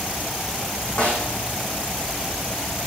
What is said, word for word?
(no speech)